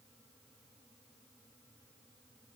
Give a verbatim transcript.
(no speech)